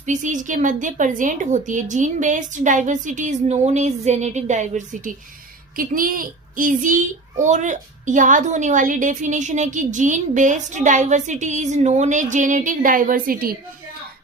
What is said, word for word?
Species के मध्य present होती है। Gene based diversity is known as genetic diversity. कितनी इजी और याद होने वाली डेफिनेशन है कि gene based diversity is known as genetic diversity.